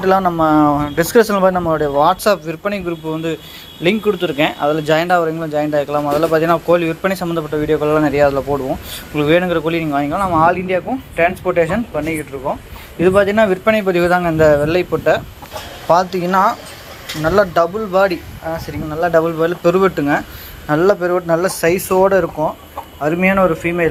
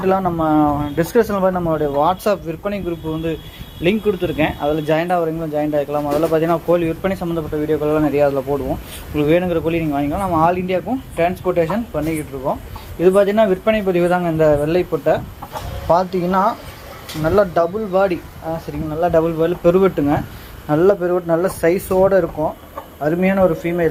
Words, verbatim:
எல்லாம் நம்ம டிஸ்கிரிப்ஷனில் போய் நம்மளுடைய வாட்ஸ்அப் விற்பனை குரூப் வந்து லிங்க் கொடுத்துருக்கேன். அதில் ஜாயின் ஆகிறவங்களும் ஜாயின் ஆகிக்கலாம். அதில் பார்த்தீங்கன்னா கோழி விற்பனை சம்மந்தப்பட்ட வீடியோக்கள்லாம் நிறையா அதில் போடுவோம். உங்களுக்கு வேணுங்கிற கோழி நீங்கள் வாங்கிக்கலாம். நம்ம ஆல் இந்தியாவுக்கும் டிரான்ஸ்போர்ட்டேஷன் பண்ணிக்கிட்டு இருக்கோம். இது பார்த்திங்கன்னா விற்பனை பதிவு தாங்க. இந்த வெள்ளைப்பொட்டை பார்த்திங்கன்னா நல்லா டபுள் பாடி, சரிங்க, நல்லா டபுள் பாடி பெருவெட்டுங்க. நல்ல பெருவெட்டு, நல்ல சைஸோடு இருக்கும். அருமையான ஒரு ஃபீமேல்.